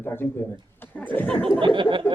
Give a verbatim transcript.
Tak, dziękujemy.